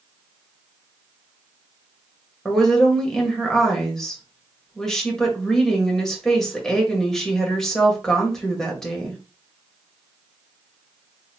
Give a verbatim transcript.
Or was it only in her eyes? Was she but reading in his face the agony she had herself gone through that day?